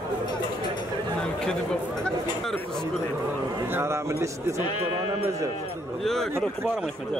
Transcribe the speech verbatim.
انا كذب عارف السكون راه ملي شديتهم الكورونا ما جاوش ياك هادو الكبار ما يحمدوش